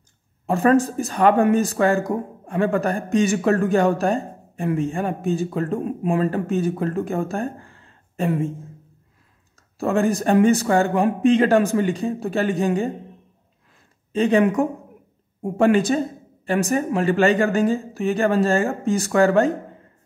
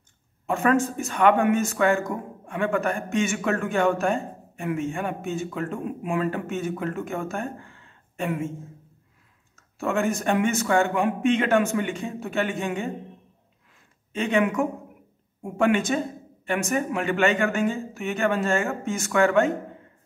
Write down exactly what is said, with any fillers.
और फ्रेंड्स इस half M we square को हमें पता है पी इज इक्वल टू क्या होता है, एम वी, है ना। P is equal to momentum, P is equal to क्या होता है, एम वी। तो अगर इस एम वी स्क्वायर को हम पी के टर्म्स में लिखें तो क्या लिखेंगे, एक एम को ऊपर नीचे एम से मल्टीप्लाई कर देंगे तो ये क्या बन जाएगा, पी स्क्वायर बाई